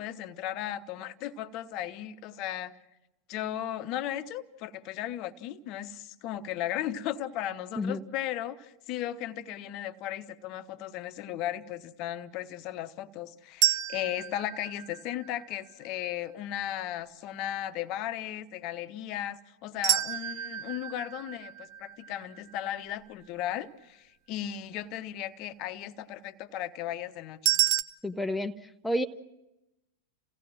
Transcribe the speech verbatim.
puedes entrar a tomarte fotos ahí, o sea, yo no lo he hecho porque pues ya vivo aquí, no es como que la gran cosa para nosotros, Ujú. pero sí veo gente que viene de fuera y se toma fotos en ese lugar y pues están preciosas las fotos. Eh, está la calle sesenta, que es eh, una zona de bares, de galerías, o sea, un, un lugar donde pues prácticamente está la vida cultural y yo te diría que ahí está perfecto para que vayas de noche. Súper bien. Oye,